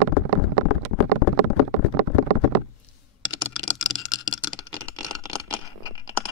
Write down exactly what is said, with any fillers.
(no speech)